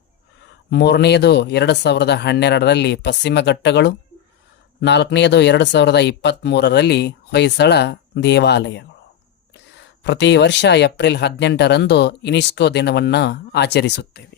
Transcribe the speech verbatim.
ಮೂರನೆಯದು ಎರಡು ಸಾವಿರದ ಹನ್ನೆರಡರಲ್ಲಿ ಪಶ್ಚಿಮ ಘಟ್ಟಗಳು. ನಾಲ್ಕನೆಯದು ಎರಡು ಸಾವಿರದ ಇಪ್ಪತ್ತ್ಮೂರರಲ್ಲಿ ಹೊಯ್ಸಳ ದೇವಾಲಯಗಳು. ಪ್ರತಿ ವರ್ಷ ಏಪ್ರಿಲ್ ಹದಿನೆಂಟರಂದು ಯುನೆಸ್ಕೋ ದಿನವನ್ನು ಆಚರಿಸುತ್ತೇವೆ.